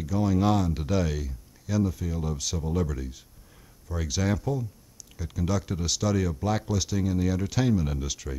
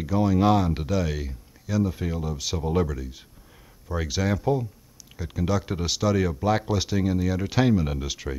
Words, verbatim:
going on today in the field of civil liberties. For example, it conducted a study of blacklisting in the entertainment industry.